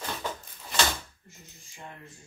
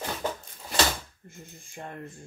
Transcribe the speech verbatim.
Je, je, je, je,